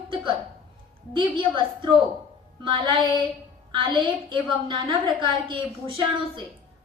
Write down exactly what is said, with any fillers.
कर। दिव्य वस्त्रों, मालाएं, आलेप एवं नाना प्रकार के भूषणों से